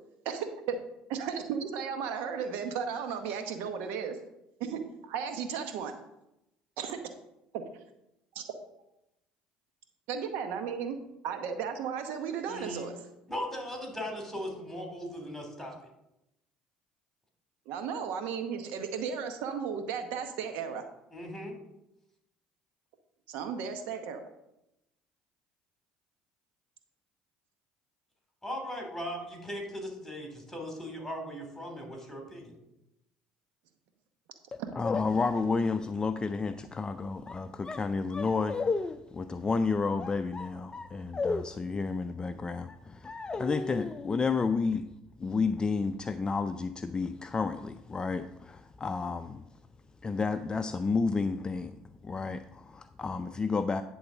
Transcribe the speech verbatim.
You say I might have heard of it, but I don't know if you actually know what it is. I actually touched one. Again, I mean, I, that's why I said we the dinosaurs. No, the other dinosaurs more older than us. Stop it. No, no. I mean, if, if there are some who that that's their era. Mm-hmm. Some there's their era. All right, Rob, you came to the stage. Just tell us who you are, where you're from, and what's your opinion. Uh, Robert Williams. I'm located here in Chicago, uh, Cook County, Illinois, with a one-year-old baby now, and uh, so you hear him in the background. I think that whatever we we deem technology to be currently, right, um, and that that's a moving thing, right? Um, if you go back